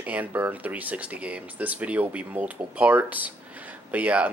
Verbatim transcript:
and burn three sixty games. This video will be multiple parts, but yeah, I'm